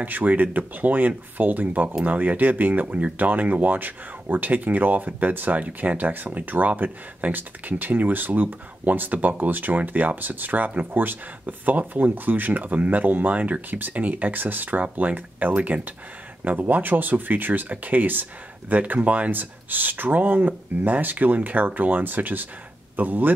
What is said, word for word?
actuated deployant folding buckle. Now the idea being that when you're donning the watch or taking it off at bedside, you can't accidentally drop it thanks to the continuous loop once the buckle is joined to the opposite strap. And of course, the thoughtful inclusion of a metal minder keeps any excess strap length elegant. Now the watch also features a case that combines strong masculine character lines such as the lip